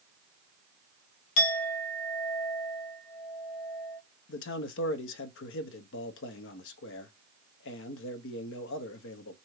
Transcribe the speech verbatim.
The town authorities had prohibited ball playing on the square, and there being no other available